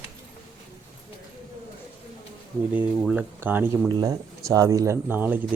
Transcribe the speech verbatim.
வீடு உள்ளே காணிக்க முடியல சாவியில். நாளைக்கு